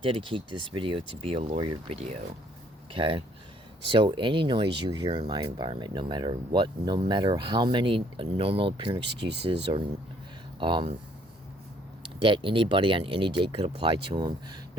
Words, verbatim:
dedicate this video to be a lawyer video, okay? So any noise you hear in my environment, no matter what, no matter how many normal appearing excuses or um, that anybody on any day could apply to them,